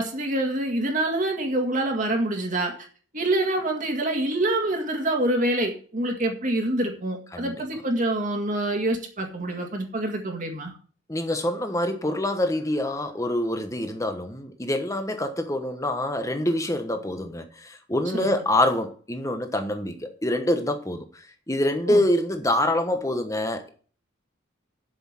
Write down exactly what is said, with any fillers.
வசதிகள் இதனால தான் நீங்க உங்களால வர முடிஞ்சுதா? இல்லன்னா வந்து இதெல்லாம் இல்லாம இருந்திருந்தா ஒரு வேளை உங்களுக்கு எப்படி இருந்திருக்கும்? அத பத்தி கண்டிப்பா. கொஞ்சம் ந யோசிச்சு பார்க்க முடியுமா? கொஞ்சம் பகிர்ந்துக்க முடியுமா? நீங்க சொன்ன மாரி பொருளாதார ரீதியா ஒரு ஒரு இது இருந்தாலும், இது எல்லாமே கத்துக்கணும்னா ரெண்டு விஷயம் இருந்தா போதுங்க. ஒண்ணு சொல்லுங்க. ஆர்வம், இன்னொன்னு தன்னம்பிக்கை. இது ரெண்டு இருந்தா போதும். இது ரெண்டு ஓ! இருந்து தாராளமா போதுங்க.